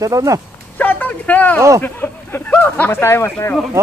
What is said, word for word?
Shoutout na! Shoutout na! Oh! Mas tayo, mas tayo.